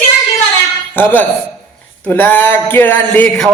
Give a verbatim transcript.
ती आणली मला. हा बघ तुला केळ आणली खाऊ